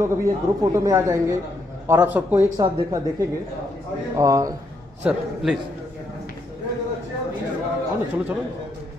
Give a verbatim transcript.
लोग अभी एक ग्रुप फोटो में आ जाएंगे और आप सबको एक साथ देखा देखेंगे। सर प्लीज, चलो चलो चलो।